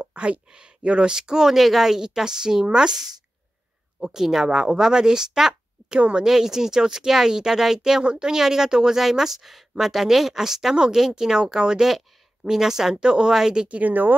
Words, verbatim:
はい。よろしくお願いいたします。沖縄おばばでした。今日もね、一日お付き合いいただいて本当にありがとうございます。またね、明日も元気なお顔で皆さんとお会いできるのを